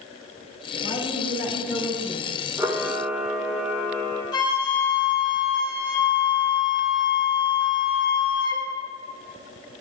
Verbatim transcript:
Why didn't you let me go with you?